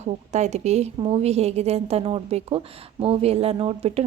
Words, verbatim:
ಹೋಗ್ತಾ ಇದ್ದೀವಿ. ಮೂವಿ ಹೇಗಿದೆ ಅಂತ ನೋಡಬೇಕು. ಮೂವಿ ಎಲ್ಲ ನೋಡಿಬಿಟ್ಟು